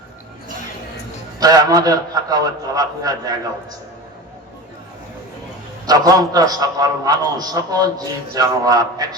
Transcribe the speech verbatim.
তাই আমাদের থাকা ও চলাফেরার জায়গা হচ্ছে। তখন তো সকল মানুষ, সকল জীব জানোয়ার